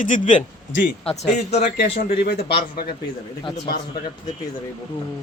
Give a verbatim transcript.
জিতবেন জি আচ্ছা এই তারা ক্যাশ অন ডেলিভারিতে বারোশো টাকা পেয়ে যাবে এটা কিন্তু বারোশো টাকাতে পেয়ে যাবে এই বোর্ডটা